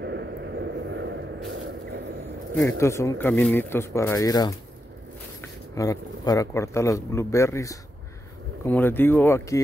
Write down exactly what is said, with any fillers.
Estos son caminitos para ir a para, para cortar las blueberries. Como les digo, aquí